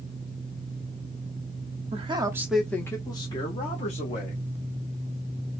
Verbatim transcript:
Perhaps they think it will scare robbers away.